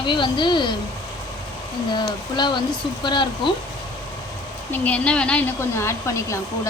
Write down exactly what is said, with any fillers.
வந்து இந்த புலாவ் வந்து சூப்பராக இருக்கும். நீங்கள் என்ன வேணால் இன்னும் கொஞ்சம் ஆட் பண்ணிக்கலாம் கூட.